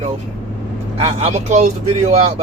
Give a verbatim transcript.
know, I, I'm gonna close the video out.